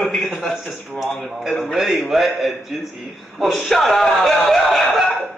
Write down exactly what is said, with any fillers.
Because that's just wrong and all. It's really wet and juicy. Oh, shut up!